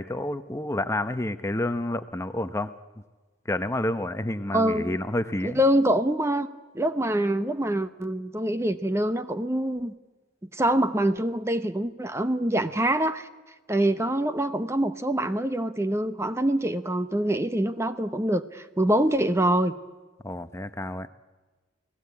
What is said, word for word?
chỗ cũ của bạn làm ấy thì cái lương lậu của nó có ổn không? Kiểu nếu mà lương ổn ấy thì mà ừ, nghỉ thì nó hơi phí ấy. Lương cũng lúc mà lúc mà tôi nghỉ việc thì lương nó cũng so với mặt bằng trong công ty thì cũng ở dạng khá đó. Tại vì có lúc đó cũng có một số bạn mới vô thì lương khoảng tám chín triệu, còn tôi nghĩ thì lúc đó tôi cũng được mười bốn triệu rồi. Ồ, thế là cao ấy.